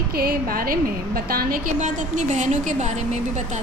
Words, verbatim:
के बारे में बताने के बाद अपनी बहनों के बारे में भी बता